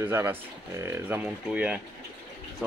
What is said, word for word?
Zaraz zamontuję.